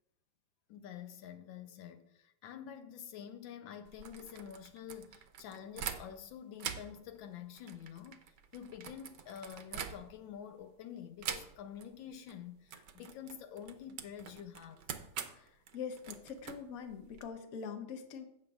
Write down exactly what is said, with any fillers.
Well said, well said. And but at the same time, I think this emotional challenges also deepens the connection, you know. You begin, uh, you know, talking more openly because communication becomes the only bridge you have. Yes, that's a true one because long distance